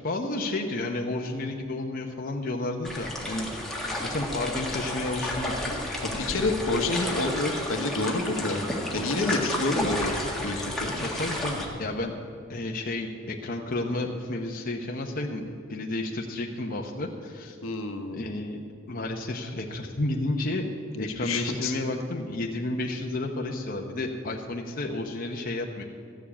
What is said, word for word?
Bazıları şey diyor yani orijinali gibi olmuyor falan diyorlardı da yani zaten pardon taşımaya alışılmaz. Bir kere orijinali evet evet bence doğru mu? Yani yine de doğru mu? Tabii tabii. Ya ben e, şey ekran kırılma mevzusu yaşamasaydım dili değiştirecektim bu hafta. Hmm. E, maalesef ekranım gidince ekran değiştirmeye baktım yedi bin beş yüz lira para istiyorlar. Bir de iPhone X'e orijinali şey yapmıyor.